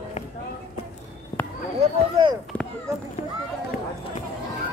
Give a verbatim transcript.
Ayo, Bro. Tinggal